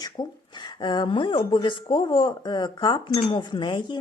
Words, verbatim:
ми обов'язково капнемо в неї